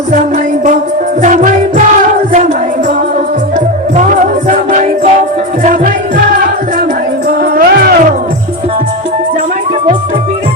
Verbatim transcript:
জামাই বউ জামাই বউ জামাই বউ বউ জামাই বউ জামাই বউ জামাই বউ জামাইকে বসতে